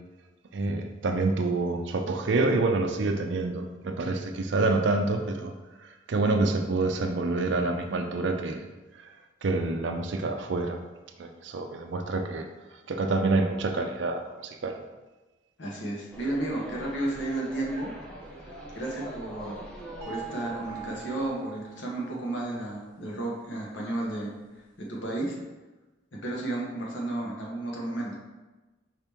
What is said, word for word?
eh, también tuvo su apogeo y bueno, lo sigue teniendo. Me parece, quizá ya no tanto, pero qué bueno que se pudo desenvolver a la misma altura que, que la música de afuera. Eso demuestra que, que acá también hay mucha calidad musical. Así es. Bien, amigo, qué rápido se ha ido el tiempo. Gracias por, por esta comunicación, por escucharme un poco más de la, del rock en español de, de tu país. Espero sigamos conversando en algún otro momento.